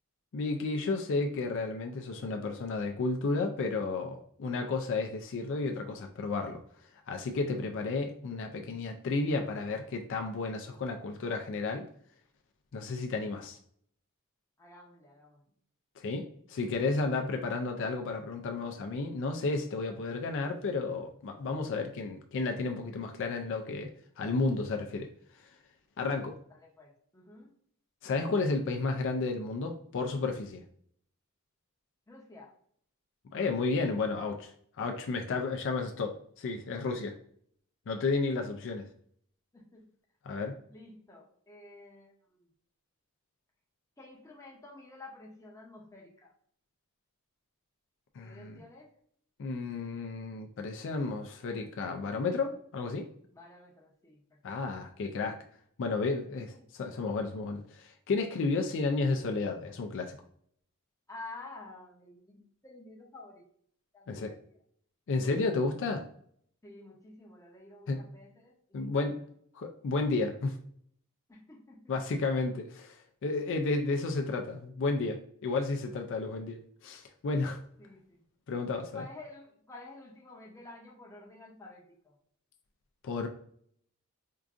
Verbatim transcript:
Vicky, yo sé que realmente sos una persona de cultura, pero una cosa es decirlo y otra cosa es probarlo. Así que te preparé una pequeña trivia para ver qué tan buena sos con la cultura general. No sé si te animas. Hagámosle, hagámosle. ¿Sí? Si querés andar preparándote algo para preguntarme vos a mí, no sé si te voy a poder ganar, pero va- vamos a ver quién, quién la tiene un poquito más clara en lo que al mundo se refiere. Arranco. Dale pues. Ujú. ¿Sabés cuál es el país más grande del mundo por superficie? Rusia. Eh, muy bien, bueno, ouch. Ouch, me está, ya me asustó. Sí, es Rusia. No te di ni las opciones. A ver. Listo. Eh, ¿qué instrumento mide la presión atmosférica? ¿Te doy Mm, opciones? mm, presión atmosférica. ¿Barómetro? ¿Algo así? Barómetro, sí, perfecto. Ah, qué crack. Bueno, ve, es- so- somos buenos, somos buenos. ¿Quién escribió Cien años de soledad? Es un clásico. Ah, el libro de mis libros favoritos. ¿En Gabriel se- García. ¿En serio te gusta? Sí, muchísimo. Lo he leído muchas veces y Buen, jo- buen día, básicamente. Eh, eh, de, de eso se trata. Buen día. Igual sí se trata de los buen día. Bueno, sí, sí. preguntabas, a ¿Cuál ver. es el, cuál es el último mes del año por orden alfabético? Por